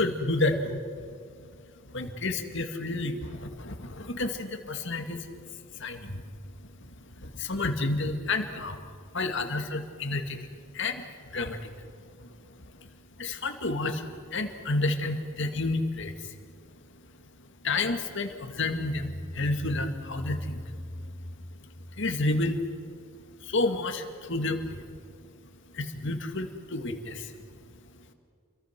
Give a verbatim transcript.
do that too. When kids play freely, you can see their personalities shining. Some are gentle and calm, while others are energetic and dramatic. It's fun to watch and understand their unique traits. Time spent observing them helps you learn how they think. Kids reveal so much through their play. It's beautiful to witness.